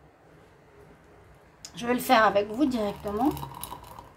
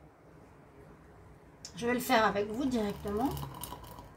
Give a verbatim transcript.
Je vais le faire avec vous directement.